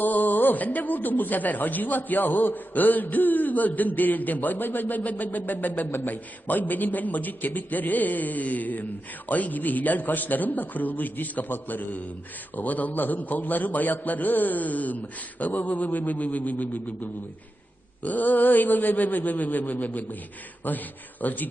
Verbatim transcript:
Oh, ben de vurdum bu sefer Hacivat yahu. Öldüm, öldüm, dirildim. Bay bay bay bay bay bay bay bay bay bay bay. Bay benim elmacık kemiklerim. Ay gibi hilal kaşlarım da kırılmış diz kapaklarım. Aman Allah'ım, kollarım, ayaklarım. Ay, ay, ay, ay, ay, ay, ay, ay, ay, ay, azıcık